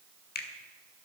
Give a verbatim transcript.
(no speech)